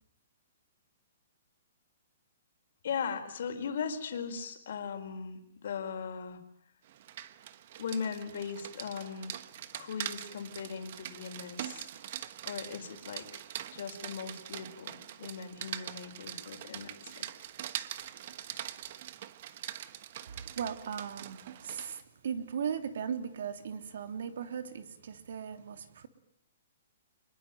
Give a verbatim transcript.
Yeah, so you guys choose um, the women based on who is competing to be a miss, or is it like just the most beautiful women in your neighborhood and that's it? Well, um, it really depends because in some neighborhoods it's just the most